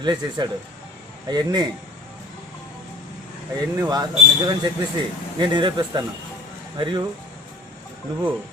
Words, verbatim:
Release చేశాడు. అవన్నీ అవన్నీ నిజమని చెప్పేసి నేను నిరూపిస్తాను. మరియు నువ్వు